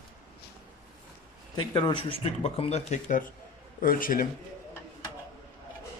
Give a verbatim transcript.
Tekrar ölçmüştük. Bakımda tekrar ölçelim.